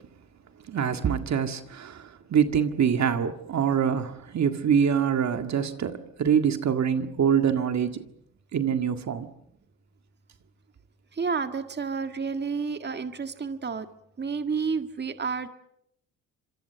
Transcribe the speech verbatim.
as much as we think we have, or uh, if we are uh, just rediscovering older knowledge in a new form. Yeah, that's a really uh, interesting thought. Maybe we are